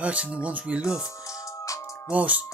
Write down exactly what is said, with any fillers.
hurting the ones we love, whilst